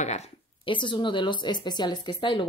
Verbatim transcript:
pagar. Ese es uno de los especiales que está y lo